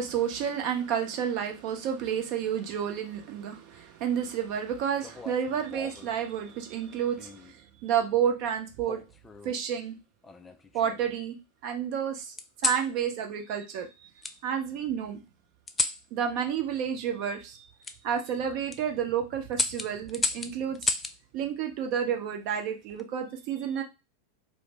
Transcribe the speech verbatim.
Social and cultural life also plays a huge role in in this river, because the river based livelihood, which includes the boat transport, fishing, pottery, and the sand based agriculture. As we know, the many village rivers have celebrated the local festival, which includes linked to the river directly, because the seasonal